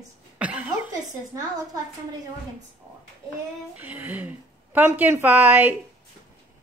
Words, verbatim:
I hope this does not look like somebody's organs. Pumpkin fight.